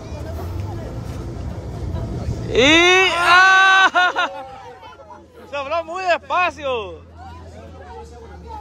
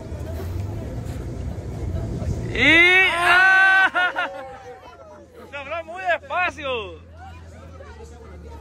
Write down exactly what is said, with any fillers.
Y ¡ah! Se habló muy despacio.